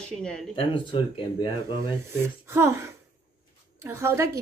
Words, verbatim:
Շինել։ Տանը ցորկ եմ բիա կոմես։ Խա։ Խաուտակ